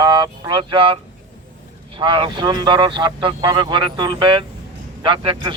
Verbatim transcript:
প্রচার সুন্দর ও সার্থকভাবে গড়ে তুলবেন, যাতে একটা